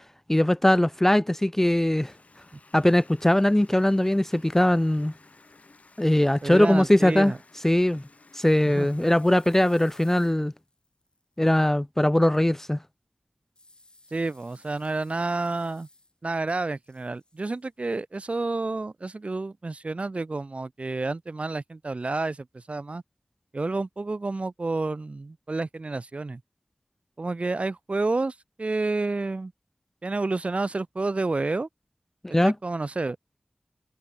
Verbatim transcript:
Y después estaban los flights, así que apenas escuchaban a alguien que hablando bien y se picaban eh, a choro, como Era, se dice sí, acá. Sí, se, era pura pelea, pero al final era para puro reírse. sí, po, o sea, no era nada, nada grave en general. Yo siento que eso, eso que tú mencionas de como que antes más la gente hablaba y se expresaba más, que vuelva un poco como con, con las generaciones. Como que hay juegos que, que han evolucionado a ser juegos de hueveo, ¿cachai? ¿Ya? Como no sé.